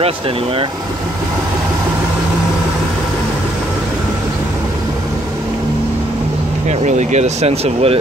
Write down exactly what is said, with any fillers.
Rust anywhere. Can't really get a sense of what it